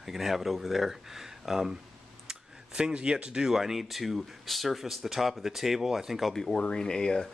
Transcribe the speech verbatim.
I can have it over there. Um, things yet to do. I need to surface the top of the table. I think I'll be ordering a, a